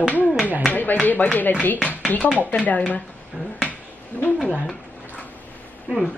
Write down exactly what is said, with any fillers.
Đúng như vậy. Bởi, bởi vì bởi vì là chỉ chỉ có một trên đời mà. Ừ. Đúng như vậy. Ừ.